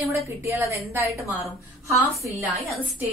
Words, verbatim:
കൂടെ കിട്ടിയാൽ അത് എന്തായിട്ട് മാറും? ഹാഫ് ഫില്ലായി അത് സ്റ്റേ